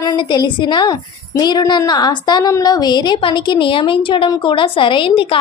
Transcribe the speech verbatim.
అని తెలిసినా మీరు నన్ను ఆస్థానంలో వేరే పనికి నియమించడం కూడా సరైంది